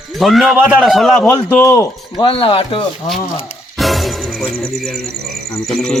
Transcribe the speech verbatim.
ধন্যবাদ আর সোলা বল তো বল না বাটো হ্যাঁ